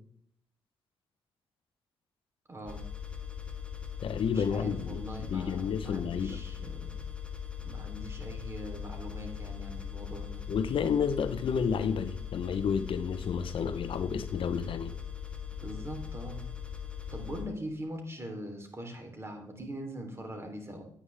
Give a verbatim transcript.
اه تقريبا يعني. عارف والله، ما ما بيجنسوا اللعيبة. عنديش ما عنديش اي معلومات يعني عن الموضوع ده. وتلاقي الناس بقى بتلوم اللعيبة دي لما يجوا يتجنسوا مثلا أو يلعبوا باسم دولة تانية. بالظبط اه. طب بقول لك ايه، في ماتش سكواش هيتلعب، ما تيجي ننزل نتفرج عليه سوا؟